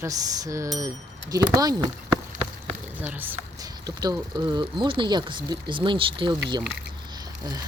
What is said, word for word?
Зараз дерибаню. Зараз. Тобто можна як зменшити об'єм.